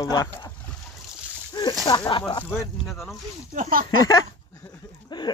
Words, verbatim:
Allah. Mas gue ini tanong.